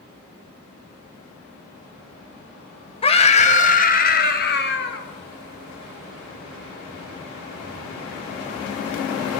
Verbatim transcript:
(no speech)